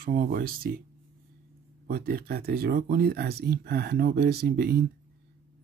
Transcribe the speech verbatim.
شما بایستی با دقت اجرا کنید. از این پهنا برسیم به این